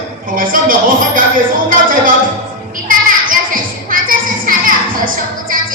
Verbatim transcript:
同埋新嘅可卡解嘅酥膠製品。明白啦，要選循環再生材料和生物。